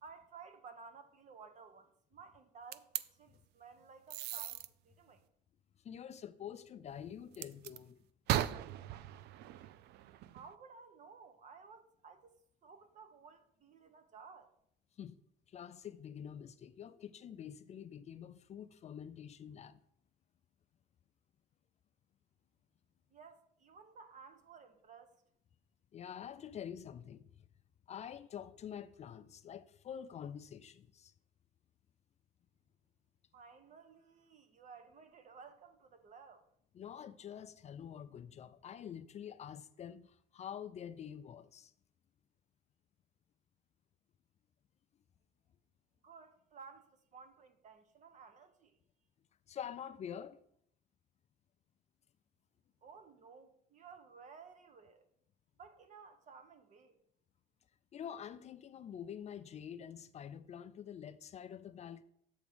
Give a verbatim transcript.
I tried banana peel water once. My entire kitchen smelled like a science experiment. You're supposed to dilute it, dude. How would I know? I was I just soaked the whole peel in a jar. Classic beginner mistake. Your kitchen basically became a fruit fermentation lab. Yes, even the ants were impressed. Yeah, I have to tell you something. I talk to my plants like full conversations. Finally, you admitted. Welcome to the club. Not just hello or good job. I literally ask them how their day was. Good plants respond to intention and energy. So I'm not weird. Oh no, you are very weird, but in a charming way. You know, I'm thinking of moving my jade and spider plant to the left side of the balcony.